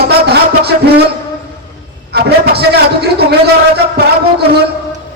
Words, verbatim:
स्वतः दहा पक्ष फिरून आपल्या पक्षाच्या अधिकृत उमेदवाराचा पराभव करून